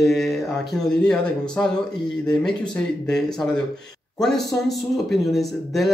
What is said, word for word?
de ¿A quién lo diría?, de Gonzalo, y de Make You Say, de Sara Diop. ¿Cuáles son sus opiniones de la